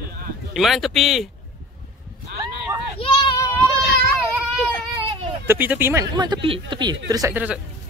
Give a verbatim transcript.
Iman tepi. Tepi tepi Iman. Iman tepi, tepi. Tersat tersat.